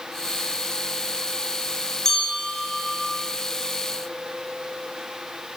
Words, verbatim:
(no speech)